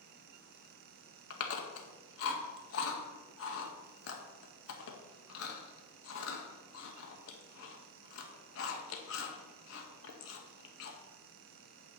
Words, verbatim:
(no speech)